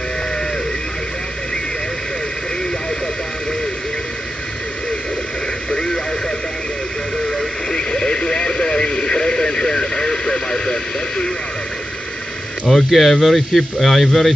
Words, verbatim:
Okay, I very keep I very